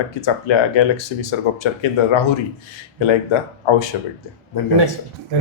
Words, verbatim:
नक्कीच आपल्या गॅलेक्सी निसर्गोपचार केंद्र राहुरी याला एकदा अवश्य भेट द्या. धन्यवाद.